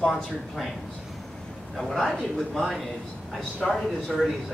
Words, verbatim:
sponsored plans. Now what I did with mine is, I started as early as